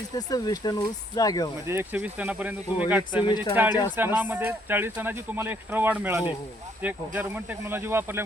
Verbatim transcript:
ते सव्वीस टन ऊस जागेवर म्हणजे एकशे वीस टनापर्यंत तुम्ही काढताय म्हणजे चाळीस टनामध्ये चाळीस टनाची तुम्हाला एक्स्ट्रा वाढ मिळाली. ते जर्मन टेक्नॉलॉजी वापरल्या